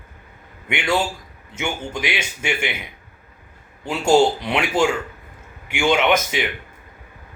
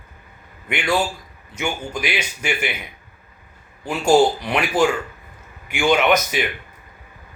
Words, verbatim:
वे लोग जो उपदेश देते हैं उनको मणिपुर की ओर अवश्य